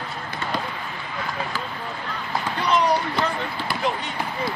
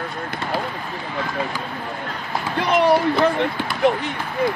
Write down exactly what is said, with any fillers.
I would have seen him like that. Yo, he hurt him. Yo, he.